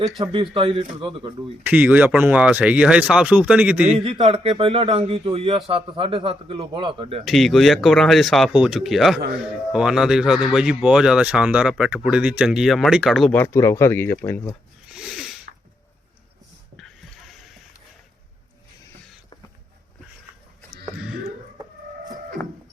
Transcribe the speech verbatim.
ਇਹ ਛੱਬੀ ਸਤਾਈ ਲੀਟਰ ਦੁੱਧ ਕੱਢੂਗੀ। ਠੀਕ ਹੋ ਜੀ, ਆਪਾਂ ਨੂੰ ਆਸ ਹੈਗੀ। ਹਜੇ ਸਾਫ ਸੂਫ ਤਾਂ ਨਹੀਂ ਕੀਤੀ ਜੀ? ਜੀ ਤੜਕੇ ਪਹਿਲਾਂ ਡਾਂਗੀ ਚੋਈ ਆ, ਸੱਤ ਸਾਢੇ ਸੱਤ ਕਿਲੋ ਬੋਲਾ ਕੱਢਿਆ। ਠੀਕ ਹੋ ਜੀ, ਇੱਕ ਵਾਰ ਹਜੇ ਸਾਫ ਹੋ ਚੁੱਕੀ ਆ। ਹਵਾਨਾ ਦੇਖ ਸਕਦੇ ਹੋ ਬਾਈ ਜੀ, ਬਹੁਤ ਜ਼ਿਆਦਾ ਸ਼ਾਨਦਾਰ ਆ। ਪਿੱਠ ਪੁੜੇ ਦੀ ਚੰਗੀ ਆ। ਮਾੜੀ ਕੱਢ ਲਓ ਬਾਹਰ, ਧੂਰਾ ਵਿਖਾ ਦਈਏ ਜੀ ਆਪਾਂ ਇਹਨਾਂ ਦਾ।